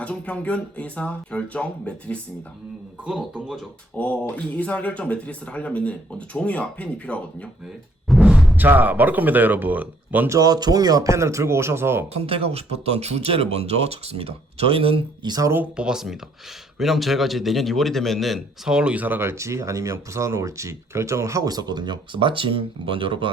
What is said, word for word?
가중평균 의사결정 매트리스입니다. 음, 그건 어떤 거죠? 어, 이 의사결정 매트리스를 하려면 먼저 종이와 펜이 필요하거든요. 네. 자, 마르코입니다 여러분. 먼저 종이와 펜을 들고 오셔서 선택하고 싶었던 주제를 먼저 적습니다. 저희는 이사로 뽑았습니다. 왜냐면 제가 이제 내년 이월이 되면은 서울로 이사를 갈지 아니면 부산으로 올지 결정을 하고 있었거든요. 그래서 마침 한번 여러분